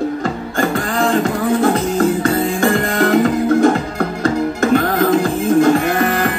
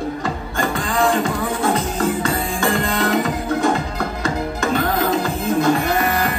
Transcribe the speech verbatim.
(no speech)